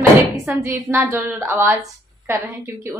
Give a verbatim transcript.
मेरे किशन जी इतना जोर जोर आवाज कर रहे हैं क्योंकि